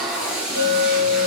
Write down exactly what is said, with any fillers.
(no speech)